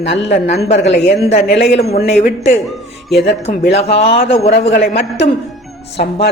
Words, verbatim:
நல்ல நண்பர்களை, எந்த நிலையிலும் உன்னை விட்டு எதற்கும் விலகாத உறவுகளை மட்டும் சம்பாதி